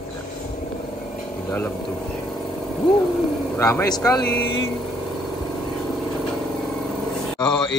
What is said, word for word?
Di dalam tuh. Wuh, ramai sekali. Oh,